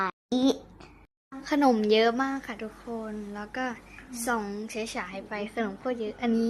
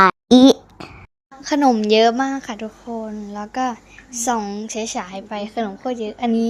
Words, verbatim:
อีขนมเยอะมากค่ะทุกคนแล้วก็ส่องเฉยๆไปขนมโคตรเยอะอันนี้